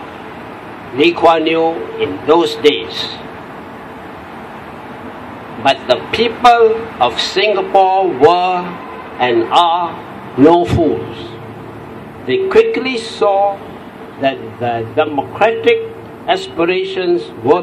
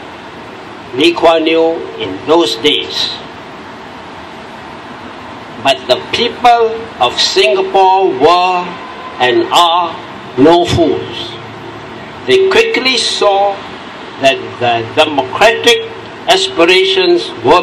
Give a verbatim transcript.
Lee Kuan Yew in those days. But the people of Singapore were and are no fools. They quickly saw that the democratic aspirations were